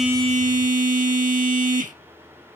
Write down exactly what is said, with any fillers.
(no speech)